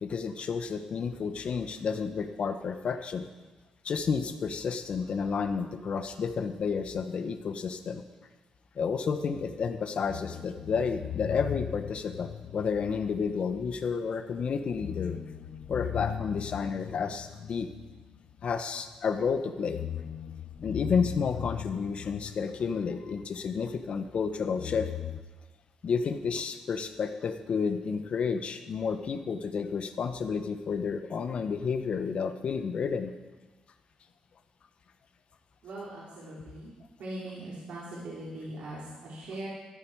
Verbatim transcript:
because it shows that meaningful change doesn't require perfection, it just needs persistent and alignment across different layers of the ecosystem. I also think it emphasizes that, they, that every participant, whether an individual user or a community leader or a platform designer, has deep has a role to play. And even small contributions can accumulate into significant cultural shift. Do you think this perspective could encourage more people to take responsibility for their online behavior without feeling burdened? Well, absolutely. Framing responsibility as a shared